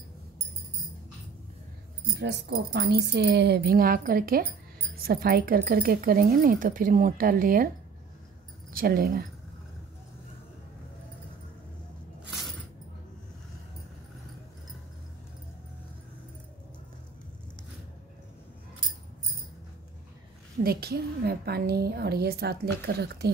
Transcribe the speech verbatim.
Brush को पानी से भिंगा करके सफाई कर करके करेंगे, नहीं तो फिर मोटा लेयर चलेगा। देखिए मैं पानी और ये साथ लेकर रखती हूँ।